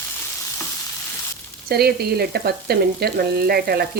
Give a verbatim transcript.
ചെറിയ തീയിലിട്ട് പത്ത് മിനിറ്റ് നല്ലതായിട്ട് ഇളക്കി